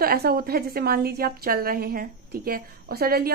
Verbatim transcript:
तो ऐसा होता है जैसे मान लीजिए आप चल रहे हैं, ठीक है, और सडनली